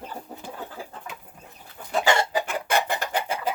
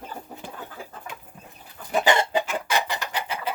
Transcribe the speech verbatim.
(no speech)